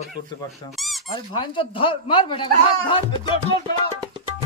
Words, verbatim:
করতে পারতাম। আরে ভাই তো ধর, মার বেটা, ধর ধর ধর বেটা।